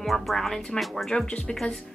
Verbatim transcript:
more brown into my wardrobe just because